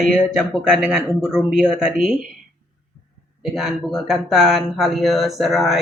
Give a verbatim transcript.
Saya campurkan dengan umbut rumbia tadi, dengan bunga kantan, halia, serai,